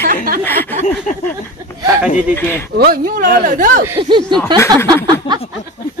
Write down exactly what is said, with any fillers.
Kakak jadi je. Oh, nyulah lah dah.